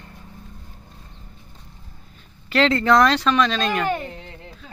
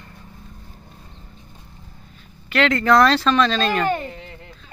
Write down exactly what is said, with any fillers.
केड़ी गां है समझ नहीं है।